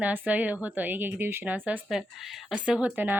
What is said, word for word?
असं होतं, एक एक दिवशी असं असतं असं होतं ना